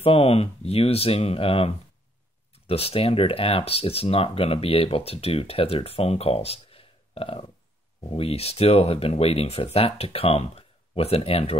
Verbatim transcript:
phone using um, the standard apps, it's not going to be able to do tethered phone calls. Uh, we still have been waiting for that to come with an Android